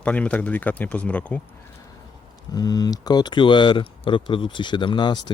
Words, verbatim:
Palimy tak delikatnie po zmroku. Kod Q R, rok produkcji siedemnasty.